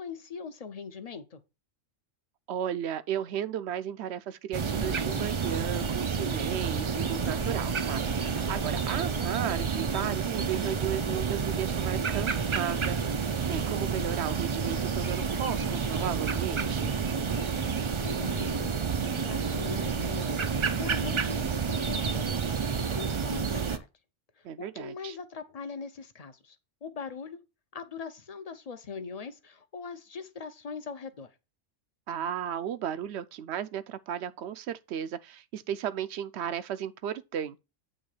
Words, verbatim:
influenciam seu rendimento? Olha, eu rendo mais em tarefas criativas de manhã, com silêncio e luz natural, sabe? Agora, à tarde, barulho e reuniões longas me deixam mais cansada. Tem como melhorar o rendimento quando eu não posso controlar o ambiente? Para concentração ou produtividade, depende da atividade. É O que verdade. mais atrapalha nesses casos? O barulho, a duração das suas reuniões ou as distrações ao redor? Ah, o barulho é o que mais me atrapalha com certeza, especialmente em tarefas importantes.